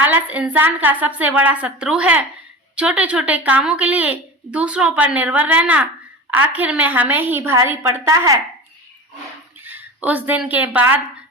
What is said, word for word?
लालच इंसान का सबसे बड़ा शत्रु है। छोटे छोटे कामों के लिए दूसरों पर निर्भर रहना आखिर में हमें ही भारी पड़ता है। उस दिन के बाद